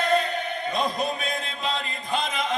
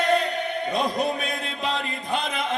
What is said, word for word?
রহমের বাড়ি ধারা